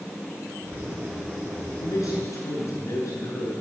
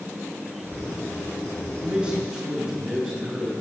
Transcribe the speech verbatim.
Music to improve mood.